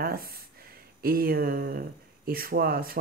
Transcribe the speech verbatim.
et, euh, et soit, soit